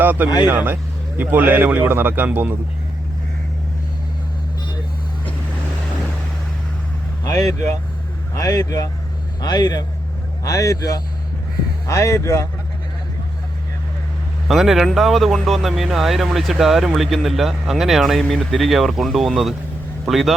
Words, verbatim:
ാത്ത മീനാണ് ഇപ്പോൾ ലേലവിളി ഇവിടെ നടക്കാൻ പോകുന്നത്. ആയിരം രൂപ ആയിരം രൂപ ആയിരം ആയിരം രൂപ ആയിരം രൂപ. അങ്ങനെ രണ്ടാമത് കൊണ്ടുവന്ന മീൻ ആയിരം വിളിച്ചിട്ട് ആരും വിളിക്കുന്നില്ല. അങ്ങനെയാണ് ഈ മീൻ തിരികെ അവർ കൊണ്ടുപോകുന്നത്. അപ്പോൾ ഇതാ